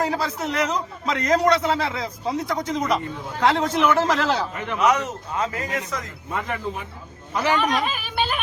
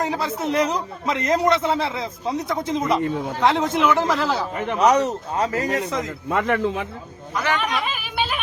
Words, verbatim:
అయిన పరిస్థితి లేదు. మరి ఏం కూడా అసలు ఆమె స్పందించకొచ్చింది కూడా ఖాళీ వచ్చింది ఇవ్వడం మరి ఎలాగా మాట్లాడు నువ్వు అదే అంటున్నా.